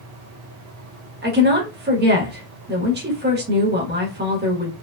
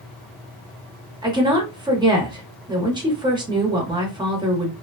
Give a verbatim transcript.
I cannot forget that when she first knew what my father would